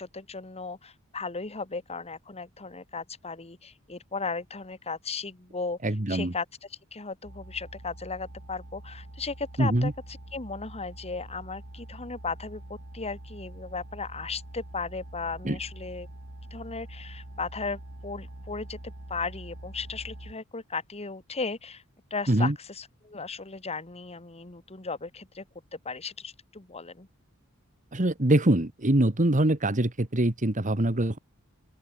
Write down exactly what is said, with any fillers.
ভবিষ্যতের জন্য ভালোই হবে। কারণ এখন এক ধরনের কাজ পারি। এরপর আরেক ধরনের কাজ শিখবো। একদম। সেই কাজটা শিখে হয়তো ভবিষ্যতে কাজে লাগাতে পারবো। তো সেক্ষেত্রে হু, হু। আপনার কাছে কি মনে হয় যে আমার কি ধরনের বাধা বিপত্তি আর কি এই ব্যাপারে আসতে পারে বা আমি আসলে কি ধরনের বাধার পড় পড়ে যেতে পারি এবং সেটা আসলে কিভাবে করে কাটিয়ে উঠে একটা হু, হু। সাকসেসফুল আসলে জার্নি আমি নতুন জবের ক্ষেত্রে করতে পারি সেটা যদি একটু বলেন? আসলে দেখুন, এই নতুন ধরনের কাজের ক্ষেত্রে এই চিন্তাভাবনাগুলো